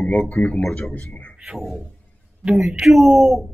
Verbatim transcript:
が組み込まれちゃうわけですもんね。そう。でも一応、